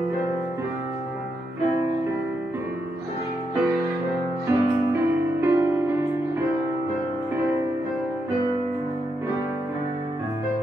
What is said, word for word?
(no speech)